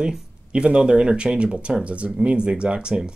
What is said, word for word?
even though they're interchangeable terms. It means the exact same thing.